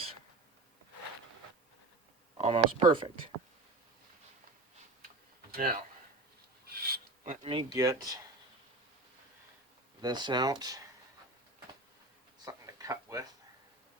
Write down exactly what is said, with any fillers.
Almost perfect. Now, let me get this out. Something to cut with.